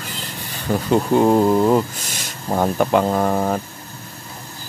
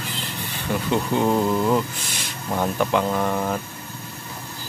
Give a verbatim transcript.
Mantap banget.